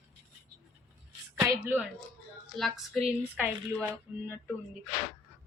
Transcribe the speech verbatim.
Sky blue అండి, Lux green sky blue ఉన్నట్టు ఉంది.